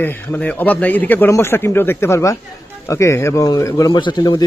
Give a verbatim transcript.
মানে অভাব নাই। এদিকে গরম মশলা টিমটাও দেখতে পারবা। ওকে, এবং গরম মশলা টিমের মধ্যে